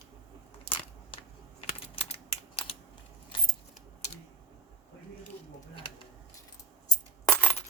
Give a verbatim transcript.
(no speech)